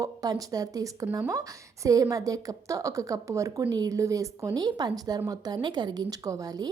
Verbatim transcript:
పంచదార తీసుకున్నామో సేమ్ అదే కప్తో ఒక కప్పు వరకు నీళ్లు వేసుకొని పంచదార మొత్తాన్ని కరిగించుకోవాలి.